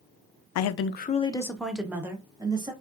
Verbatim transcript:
I have been cruelly disappointed, Mother, and the